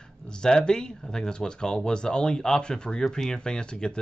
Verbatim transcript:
Zavi, I think that's what it's called, was the only option for European fans to get this